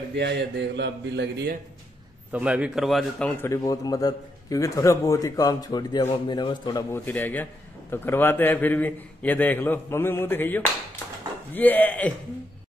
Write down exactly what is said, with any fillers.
दिया ये देख लो, अब भी लग रही है तो मैं भी करवा देता हूँ थोड़ी बहुत मदद, क्योंकि थोड़ा बहुत ही काम छोड़ दिया मम्मी ने, बस थोड़ा बहुत ही रह गया तो करवाते हैं फिर भी। ये देख लो मम्मी, मुंह दिखाइयो, ये